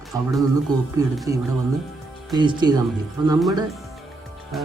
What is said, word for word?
അവിടെ നിന്ന് കോപ്പി എടുത്ത് ഇവിടെ വന്ന് പേസ്റ്റ് ചെയ്താൽ മതി. അപ്പോൾ നമ്മുടെ